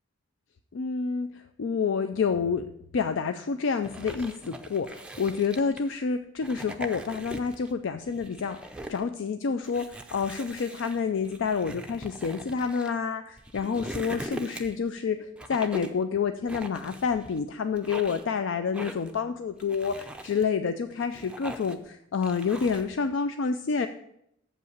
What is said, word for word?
嗯，我有表达出这样子的意思过。我觉得就是这个时候，我爸爸妈妈就会表现得比较着急，就说：“哦，是不是他们年纪大了，我就开始嫌弃他们啦？”然后说：“是不是就是在美国给我添的麻烦，比他们给我带来的那种帮助多之类的。”就开始各种，呃，有点上纲上线。